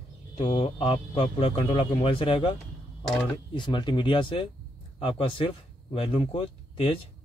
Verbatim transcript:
तो आपका पूरा कंट्रोल आपके मोबाइल से रहेगा और इस मल्टीमीडिया से आपका सिर्फ वॉल्यूम को तेज़